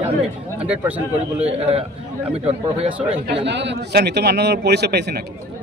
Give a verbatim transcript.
Hundred percent কৰিবলৈ আমি তৎপৰ হৈ আছোঁ। স্যাৰ মৃত মানুহৰ পৰিচয় পাইছে নেকি?